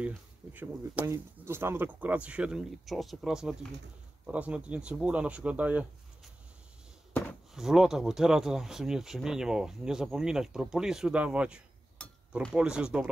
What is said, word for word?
Jak się mówi, oni dostaną taką kolację siedem dni czosnek raz na tydzień, raz na tydzień cebula na przykład daje w lotach, bo teraz to w sumie przemienie mało. Nie zapominać propolisu dawać. Propolis jest dobra.